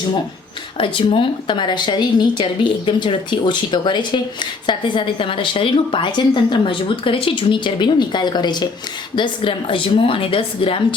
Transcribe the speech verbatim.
અજમો અજમો તમારા શરીરની ચરબી એકદમ ઝડપથી ઓછી તો કરે છે, સાથે સાથે તમારા શરીરનું પાચન તંત્ર મજબૂત કરે છે, જૂની ચરબીનો નિકાલ કરે છે. દસ ગ્રામ અજમો અને દસ ગ્રામ